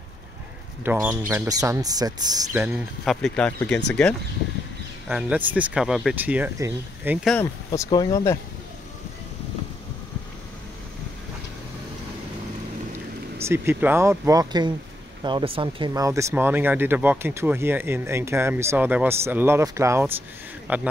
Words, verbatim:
dawn, when the sun sets, then public life begins again. And let's discover a bit here in Encam. What's going on there? See people out walking. Now the sun came out this morning. I did a walking tour here in Encam. You saw there was a lot of clouds, but now